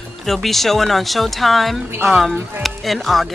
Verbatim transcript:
It'll be showing on Showtime um, in August.